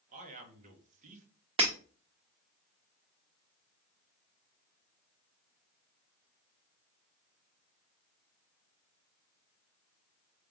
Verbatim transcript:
I am no thief.